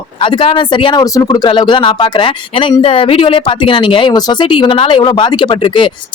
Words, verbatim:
அதுக்கான சரியான ஒரு சுழு கொடுக்குற அளவுக்கு தான் நான் பாக்குறேன். ஏன்னா இந்த வீடியோலயே பாத்தீங்கன்னா நீங்க இவங்க சொசைட்டி இவங்கனால எவ்வளவு பாதிக்கப்பட்டிருக்கு,